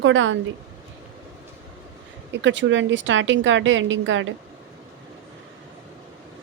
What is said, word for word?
కూడా ఉంది. ఇక్కడ చూడండి, స్టార్టింగ్ కార్డు, ఎండింగ్ కార్డు.